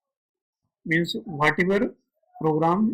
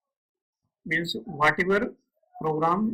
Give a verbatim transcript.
means whatever program